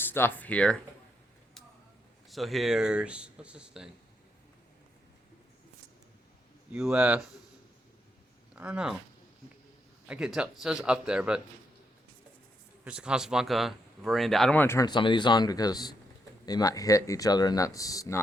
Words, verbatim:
stuff here. So here's, what's this thing? U F, I don't know. I can't tell, it says up there, but here's the Casablanca veranda. I don't want to turn some of these on because they might hit each other, and that's not